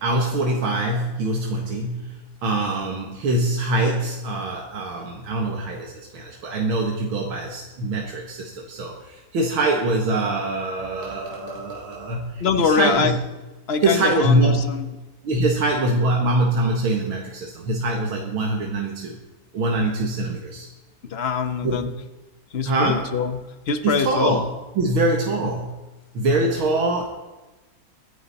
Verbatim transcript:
I was forty-five. He was twenty. Um, his height, uh, um, I don't know what height is in Spanish, but I know that you go by a metric system. So his height was. Uh, don't worry, I, I his height was understand. His height was what? I'm gonna tell you in the metric system. His height was like one ninety-two, one ninety-two centimeters. Damn, that he's huh? pretty tall. He's pretty he's tall. tall. He's very tall, very tall.